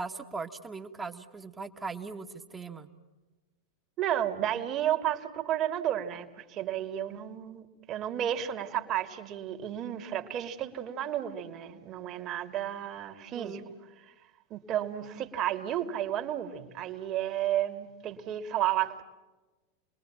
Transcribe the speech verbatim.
suporte também no caso de, por exemplo, ai, caiu o sistema. Não, daí eu passo pro coordenador, né? Porque daí eu não, eu não mexo nessa parte de infra, porque a gente tem tudo na nuvem, né? Não é nada físico. Hum. Então, se caiu, caiu a nuvem. Aí é, tem que falar lá